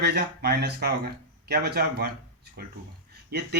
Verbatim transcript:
भेजा माइनस का होगा, क्या बचा वन इक्वल टू वन। ये